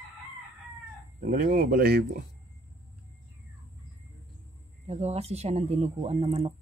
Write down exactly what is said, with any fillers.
Tanggalin mo mabalahibo. Nagawa kasi siya ng dinuguan na manok.